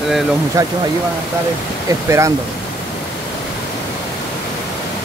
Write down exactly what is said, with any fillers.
Los muchachos allí van a estar esperando.